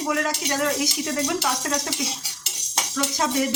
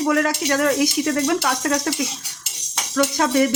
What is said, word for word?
বলে রাখি, যাদের এই শীতে দেখবেন কাঁচতে কাঁচতে প্রস্রাব